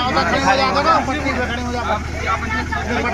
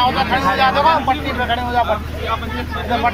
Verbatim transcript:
खड़े हो जा